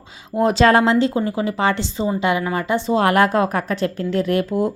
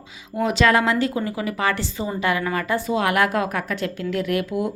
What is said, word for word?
చాలామంది కొన్ని కొన్ని పాటిస్తూ ఉంటారనమాట. సో అలాగా ఒక అక్క చెప్పింది, రేపు